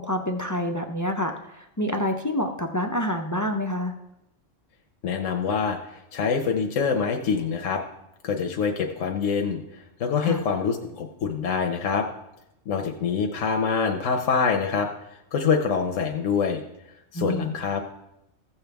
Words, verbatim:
ความเป็นไทยแบบเนี้ยค่ะมีอะไรที่เหมาะกับร้านอาหารบ้างไหมคะแนะนำว่าใช้เฟอร์นิเจอร์ไม้จริงนะครับก็จะช่วยเก็บความเย็นแล้วก็ให้ความค่ะรู้สึกอบอุ่นได้นะครับนอกจากนี้ผ้าม่านผ้าฝ้ายนะครับก็ช่วยกรองแสงด้วยอืส่วนหลังมคา